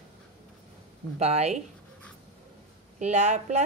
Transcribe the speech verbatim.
by Laplace